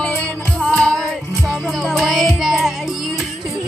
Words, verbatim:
heart from the way that it used to